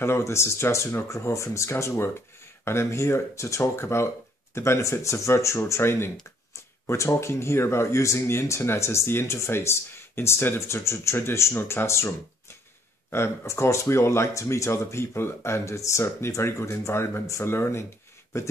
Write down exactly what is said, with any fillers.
Hello, this is Jason O'Croho from Scatterwork, and I'm here to talk about the benefits of virtual training. We're talking here about using the internet as the interface instead of the tr traditional classroom. Um, of course, we all like to meet other people, and it's certainly a very good environment for learning.